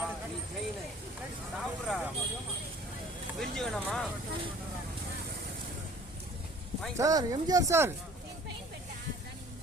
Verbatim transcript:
சாப்பிட்றா பிரிஞ்சு வேணாமா சார்? எம்ஜிஆர் சார்